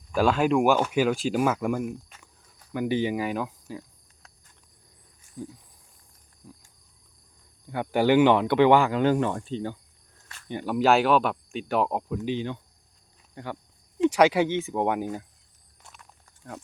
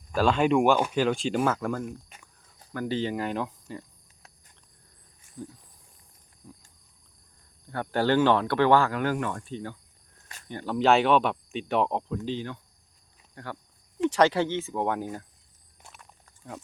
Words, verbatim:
แต่เราให้ดูว่าโอเคเราฉีดน้ำหมักแล้วมันมันดียังไงเนาะเนี่ยนะครับแต่เรื่องหนอนก็ไปว่ากันเรื่องหนอนทีเนาะเนี่ยลำไยก็แบบติดดอกออกผลดีเนาะนะครับนี่ใช้แค่ยี่สิบกว่าวันเองนะครับ